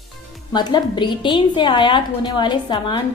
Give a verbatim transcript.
मतलब ब्रिटेन से आयात होने वाले सामान